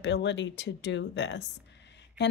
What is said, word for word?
ability to do this.